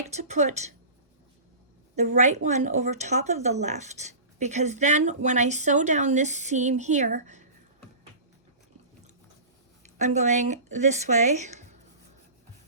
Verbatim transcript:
to put the right one over top of the left, because then when I sew down this seam here, I'm going this way